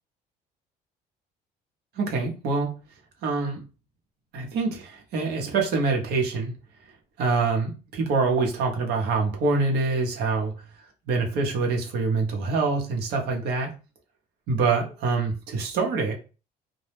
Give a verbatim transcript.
Okay. Well, um, I think, e- especially meditation, um, people are always talking about how important it is, how beneficial it is for your mental health and stuff like that. But um, to start it,